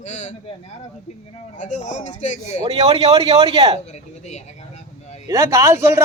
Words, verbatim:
அது ஓ மிஸ்டேக். ஓடிங்க ஓடிங்க ஓடிங்க ஓடிங்க. இத கால் சொல்ற